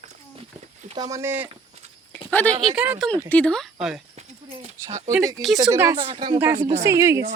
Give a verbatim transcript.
এটা মানে হয়তো এখানে তো মুক্তি দাও আরে কিছু গাছ গাছ বসে হয়ে গেছে।